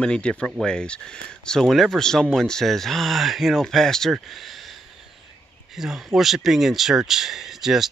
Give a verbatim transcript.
many different ways. So whenever someone says, ah, you know, Pastor, you know, worshiping in church just